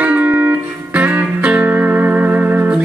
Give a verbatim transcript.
(no speech)